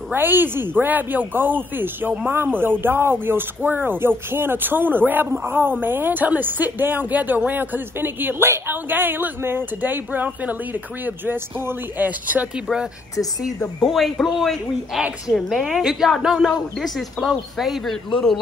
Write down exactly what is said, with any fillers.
crazy. Grab your goldfish, your mama, your dog, your squirrel, your can of tuna. Grab them all, man. Tell them to sit down, gather around, because it's finna get lit on game. Look, man. Today, bro, I'm finna leave the crib dressed fully as Chucky, bro, to see the boy Floyd reaction, man. If y'all don't know, this is Flo's favorite little